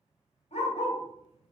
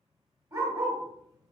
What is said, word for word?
(no speech)